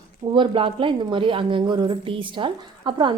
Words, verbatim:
ஒவ்வொரு பிளாக்ல இந்த மாதிரி அங்கங்கே ஒரு ஒரு டீ ஸ்டால், அப்புறம்